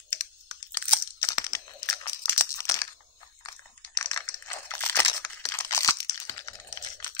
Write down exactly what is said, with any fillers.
(no speech)